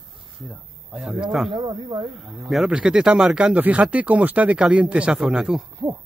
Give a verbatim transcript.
Mira. Ahí está. Arriba, eh. Mira, pero es que te está marcando. Fíjate cómo está de caliente esa zona, tú.